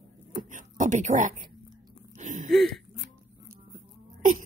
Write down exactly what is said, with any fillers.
Puppy crack.